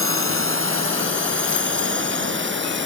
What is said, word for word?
(no speech)